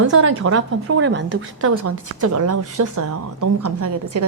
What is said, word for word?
전설랑 결합한 프로그램 만들고 싶다고 저한테 직접 연락을 주셨어요. 너무 감사하게도 제가